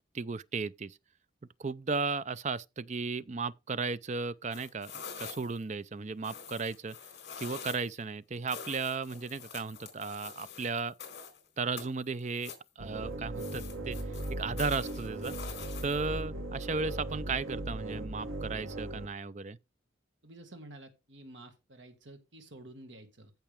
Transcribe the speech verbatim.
ती गोष्ट येतेच. बट खूपदा असं असतं, की माफ करायचं का नाही का, का सोडून द्यायचं म्हणजे माफ करायचं किंवा करायचं नाही. ते हे आपल्या म्हणजे नाही का काय म्हणतात अ, आपल्या तराजूमध्ये हे अ, काय म्हणतात ते एक आधार असतो त्याचा. तर अशा वेळेस आपण काय करता म्हणजे माफ करायचं का नाही वगैरे? तुम्ही जसं म्हणालात, की माफ करायचं की सोडून द्यायचं.